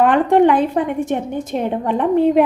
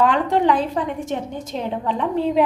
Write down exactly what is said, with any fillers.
వాళ్ళతో లైఫ్ అనేది జర్నీ చేయడం వల్ల మీ